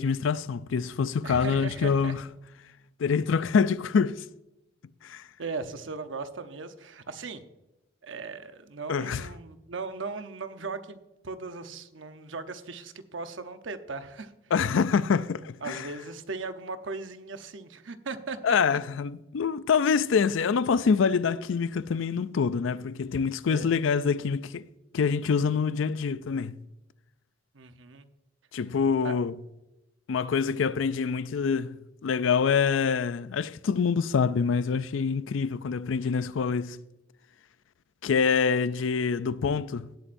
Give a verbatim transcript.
administração, porque se fosse o caso, eu acho que eu teria que trocar de curso. É, se você não gosta mesmo. Assim, é, não, não, não, não jogue todas as. Não jogue as fichas que possa não ter, tá? Às vezes tem alguma coisinha assim. É, talvez tenha. Assim. Eu não posso invalidar a química também no todo, né? Porque tem muitas coisas legais da química que, que a gente usa no dia a dia também. Uhum. Tipo, é. Uma coisa que eu aprendi muito legal é... Acho que todo mundo sabe, mas eu achei incrível quando eu aprendi na escola isso. Que é de, do ponto...